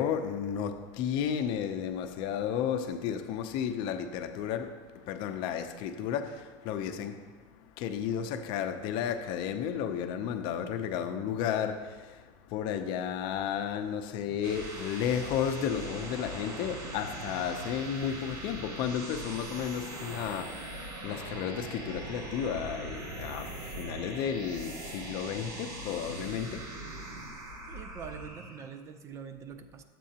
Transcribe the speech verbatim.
no tiene demasiado sentido. Es como si la literatura, perdón, la escritura lo hubiesen querido sacar de la academia y lo hubieran mandado relegado a un lugar por allá, no sé, lejos de los ojos de la gente hasta hace muy poco tiempo. Cuando empezó más o menos la, las carreras de escritura creativa, a finales del siglo veinte probablemente. Y probablemente a finales del siglo veinte lo que pasa